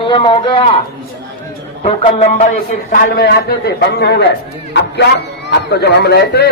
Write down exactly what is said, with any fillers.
नियम हो गया। टोकन नंबर एक एक साल में आते थे, बंद हो गए। अब क्या, अब तो जब हम रहते